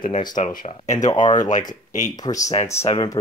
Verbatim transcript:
the next title shot. And there are like eight percent, seven percent